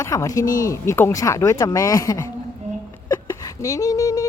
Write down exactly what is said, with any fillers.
ถามว่าที่นี่มีกงฉะด้วยจ้ะแม่ นี่นี่นี่นี่